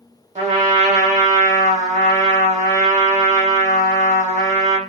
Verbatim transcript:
(no speech)